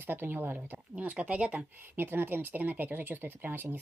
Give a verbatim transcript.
Стату не улавливает. Немножко отойдя там, метра на три, на четыре, на пять, уже чувствуется прям очень низко.